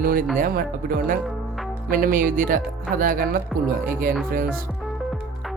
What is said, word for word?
නුනෙත් නෑ අපිට ඕන මෙන්න මේ විදිහට හදාගන්නත් පුළුවන්. ඒ කියන්නේ ෆ්‍රෙන්ඩ්ස්